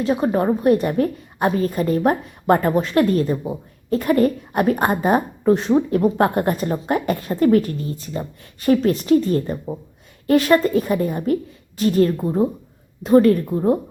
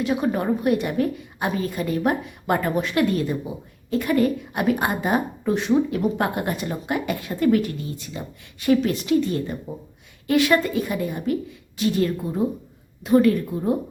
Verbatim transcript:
যখন নরম হয়ে যাবে আমি এখানে এবার বাটা মশলা দিয়ে দেব। এখানে আমি আদা, রসুন এবং পাকা কাঁচা লঙ্কা একসাথে বেটে নিয়েছিলাম, সেই পেস্টটি দিয়ে দেব। এর সাথে এখানে আমি জিরের গুঁড়ো, ধনের গুঁড়ো,